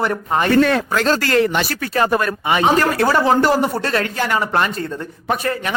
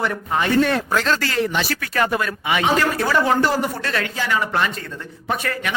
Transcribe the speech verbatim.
പിന്നെ പ്രകൃതിയെ നശിപ്പിക്കാത്തവരും ആദ്യം ഇവിടെ കൊണ്ടുവന്ന് ഫുഡ് കഴിക്കാനാണ് പ്ലാൻ ചെയ്തത്. പക്ഷേ ഞങ്ങൾ